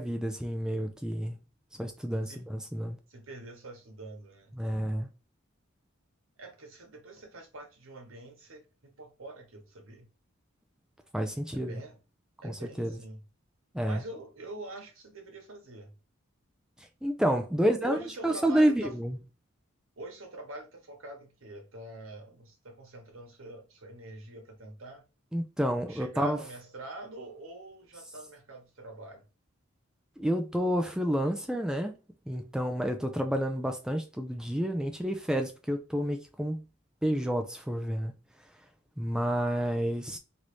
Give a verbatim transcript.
vida, assim, meio que só estudando, Se, estudando, estudando. se perder só estudando, né? É, É, porque você- depois que você faz parte de um ambiente, você incorpora aquilo, sabia? faz É sentido, bem, é com bem certeza. assim. É. Mas eu, eu acho que você deveria fazer. Então, dois Hoje o anos que seu eu trabalho tá, sobrevivo. hoje o seu trabalho está focado em quê? Tá, você está concentrando sua, sua energia para tentar Então, eu chegar tava. no mestrado ou já está no mercado de trabalho? Eu tô freelancer, né? Então, mas eu tô trabalhando bastante todo dia, nem tirei férias, porque eu tô meio que como P J, se for ver, né? Mas